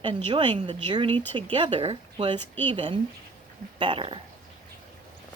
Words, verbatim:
enjoying the journey together was even better.